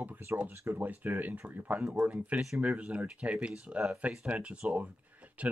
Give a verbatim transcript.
because they're all just good ways to interrupt your opponent. We're running finishing moves as an O T K piece, uh, face turn to sort of turn